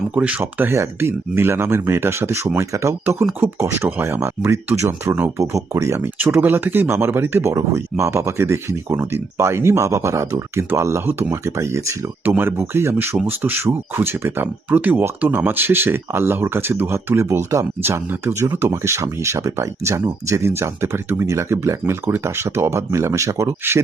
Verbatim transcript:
করে সপ্তাহে একদিন নীলা নামের মেয়েটার সাথে সময় কাটাও, তখন খুব কষ্ট হয় আমার। মৃত্যু যন্ত্রণা উপভোগ করি আমি। ছোটবেলা থেকেই মামার বাড়িতে বড় হই, মা বাবাকে দেখিনি কোনোদিন, পাইনি মা বাবার আদর, কিন্তু আল্লাহ তোমাকে পাইয়েছিল। তোমার বুকেই আমি সমস্ত সুখ খুঁজে পেতাম। প্রতি ওয়াক্ত নামাজ শেষে আল্লাহর কাছে দুহাত তুলে বলতাম, জান্নাতেও যেন তোমাকে স্বামী হিসাবে পাই। জানো, যেদিন জানতে পারি তুমি নীলাকে ব্ল্যাকমেল করে তার সাথে অবাধ মেলামেশা করো, সে